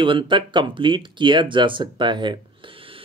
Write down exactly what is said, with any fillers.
One तक complete किया जा सकता है।